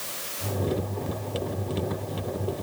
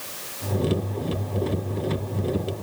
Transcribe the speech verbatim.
(no speech)